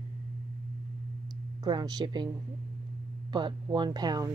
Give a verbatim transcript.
ground shipping, but one pound